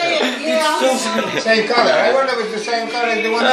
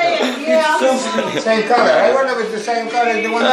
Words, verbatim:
Yeah. Same color. I wonder if it's the same color as the one.